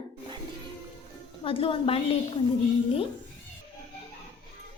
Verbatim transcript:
ಮೊದಲು ಒಂದು ಬಾಣಲೆ ಇಟ್ಕೊಂಡಿದ್ದೀನಿ ಇಲ್ಲಿ.